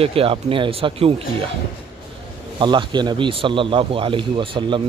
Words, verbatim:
कि आपने ऐसा क्यों किया। अल्लाह के नबी सल्लल्लाहु अलैहि वसल्लम